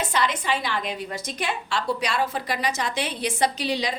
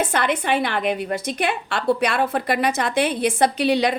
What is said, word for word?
सारे साइन आ गए व्यूअर्स, ठीक है। आपको प्यार ऑफर करना चाहते हैं, ये सब के लिए लड़